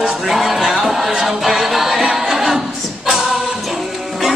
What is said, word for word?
Ringing out, there's no way to